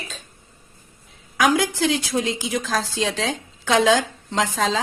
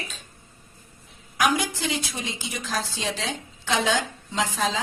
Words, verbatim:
अमृतसरी छोले की जो खासियत है, कलर, मसाला